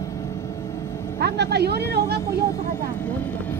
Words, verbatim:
밥 아빠 요리를 오갖고 여기서 하자. 요리를.